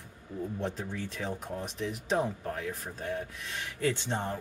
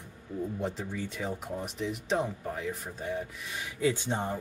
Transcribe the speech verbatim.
what the retail cost is. Don't buy it for that. It's not